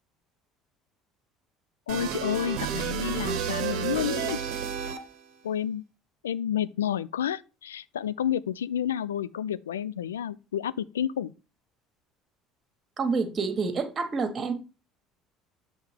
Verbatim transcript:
Ôi chị ơi, dạo này đi làm chán lắm luôn ý. Ôi em, em mệt mỏi quá. Dạo này công việc của chị như nào rồi? Công việc của em thấy à, cứ áp lực kinh khủng. Công việc chị thì ít áp lực em.